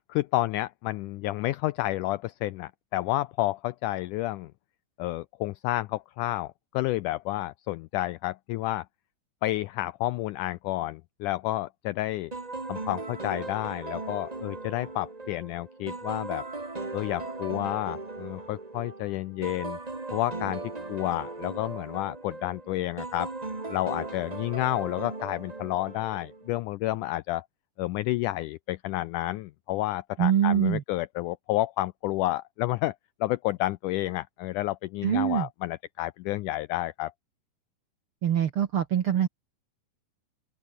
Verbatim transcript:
คือตอนเนี้ยมันยังไม่เข้าใจหนึ่งร้อยเปอร์เซ็นต์นต์น่ะแต่ว่าพอเข้าใจเรื่องเอ่อโครงสร้างคร่าวๆก็เลยแบบว่าสนใจครับที่ว่าไปหาข้อมูลอ่านก่อนแล้วก็จะได้ทำความเข้าใจได้แล้วก็เออจะได้ปรับเปลี่ยนแนวคิดว่าแบบเอออย่ากลัวเออค่อยๆใจเย็นๆเพราะว่าการที่กลัวอะแล้วก็เหมือนว่ากดดันตัวเองอะครับเราอาจจะงี่เง่าแล้วก็กลายเป็นทะเลาะได้เรื่องบางเรื่องมันอาจจะ เอ่อไม่ได้ใหญ่ไปขนาดนั้นเพราะว่าสอืถานการณ์มันไม่มเกิดแต่ว่าเพราะว่าความกลัวแล้วมันเราไปกดดันตัวเองอะเออแล้วเราไปงี่เง่าอะอามันอาจจะกลายเป็นเรื่องใหญ่ได้ครับยังไงก็ขอเป็นกำลัง